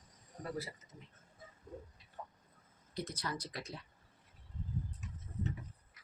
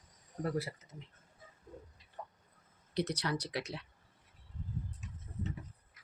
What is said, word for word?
बघू शकता तुम्ही किती छान चिकटल्या.